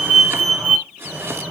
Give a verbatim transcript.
(no speech)